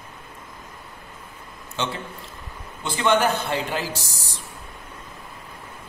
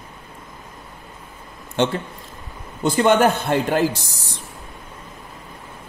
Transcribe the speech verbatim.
Okay. उसके बाद है हाइड्राइड्स।